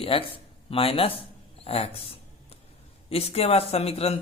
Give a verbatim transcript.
X minus x. इसके बाद समीकरण